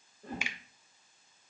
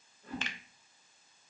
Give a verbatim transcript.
(no speech)